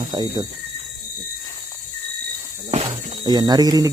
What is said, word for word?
Ka-idol. Ayan, naririnig